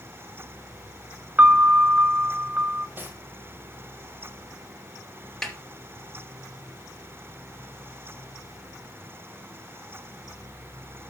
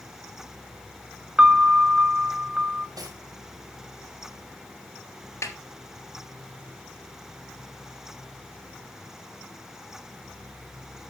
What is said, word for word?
(no speech)